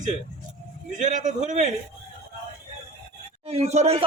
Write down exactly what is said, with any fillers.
নিজেরা তো ধরবেন ইন্স্যুরেন্স